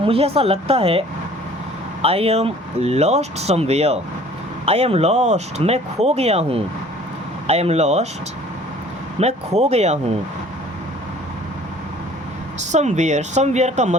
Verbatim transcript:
मुझे ऐसा लगता है I am lost somewhere, I am lost मैं खो गया हूँ, आई एम लॉस्ट मैं खो गया हूँ। समवेयर, समवेयर का